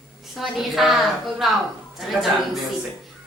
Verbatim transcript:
สวัสดีค่ะพวกเราจะได้จำมิวสิก